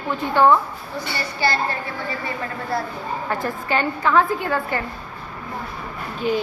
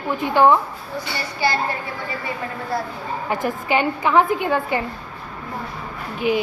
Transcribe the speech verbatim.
पूछी तो उसने स्कैन करके मुझे पेपर बता दिया। अच्छा, स्कैन कहाँ से किया था? स्कैन ये